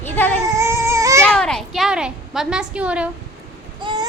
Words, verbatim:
इधर क्या हो रहा है, क्या हो रहा है, बदमाश क्यों हो रहे हो?